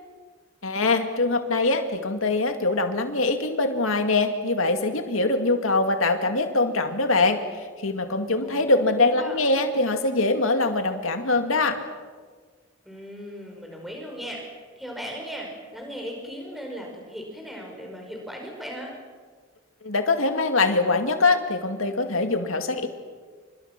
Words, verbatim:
À, trường hợp này á, thì công ty á, chủ động lắng nghe ý kiến bên ngoài nè, như vậy sẽ giúp hiểu được nhu cầu và tạo cảm giác tôn trọng đó bạn. Khi mà công chúng thấy được mình đang lắng nghe á, thì họ sẽ dễ mở lòng và đồng cảm hơn đó. Ừm, mình đồng ý luôn nha. Theo bạn á nha, lắng nghe ý kiến nên là thực hiện thế nào để mà hiệu quả nhất vậy hả? Để có thể mang lại hiệu quả nhất á, thì công ty có thể dùng khảo sát ý